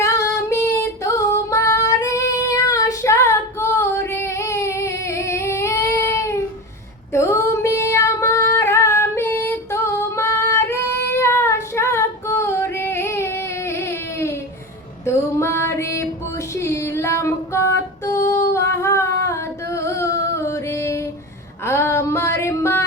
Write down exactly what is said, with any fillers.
আমি তোমারে আশা করে, তুমি আমার, আমি তোমারে আশা করে, তোমারে পুষিলাম কত আদরে। আমার মা